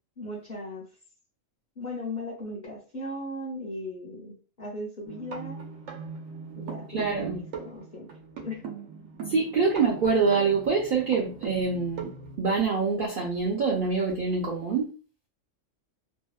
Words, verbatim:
muchas, bueno, mala comunicación y hacen su vida y ya, claro. Lo mismo siempre. Sí, creo que me acuerdo de algo. ¿Puede ser que eh, van a un casamiento de un amigo que tienen en común?